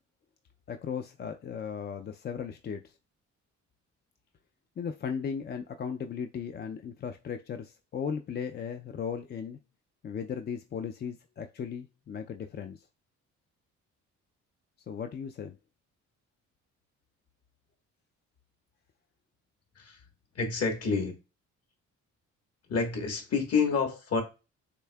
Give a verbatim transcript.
across uh, uh, the several states. You know, funding and accountability and infrastructures all play a role in whether these policies actually make a difference. So, what do you say? Exactly. Like speaking of what